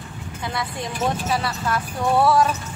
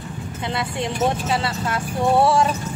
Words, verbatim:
Kana simbot kana kasur.